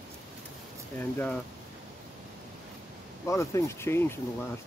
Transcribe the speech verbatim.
And uh, a lot of things changed in the last